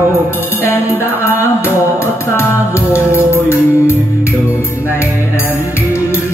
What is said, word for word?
Em đã bỏ ta rồi, từ ngày em đi